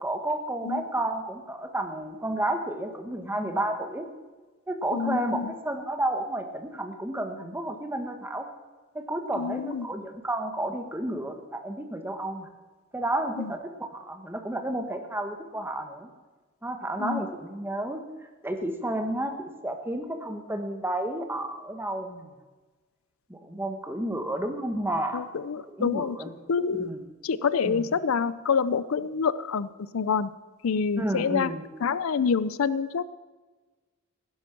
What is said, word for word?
cổ có cô bé con cũng cỡ tầm con gái chị cũng mười hai mười ba tuổi. Cái cổ thuê một cái sân ở đâu ở ngoài tỉnh thành cũng gần thành phố Hồ Chí Minh thôi Thảo. Cái cuối tuần ấy nó cổ dẫn con cổ đi cưỡi ngựa, tại em biết người châu Âu mà, cái đó là cái sở thích của họ, mà nó cũng là cái môn thể thao yêu thích của họ nữa. Đó, Thảo nói thì chị mới nhớ, để chị xem á, chị sẽ kiếm cái thông tin đấy ở đâu nè. Bộ môn cưỡi ngựa đúng không nào? Đúng, đúng không? Ừ. Chị có thể ừ. search là câu lạc bộ cưỡi ngựa ở Sài Gòn thì ừ, sẽ ừ. ra khá là nhiều sân chắc.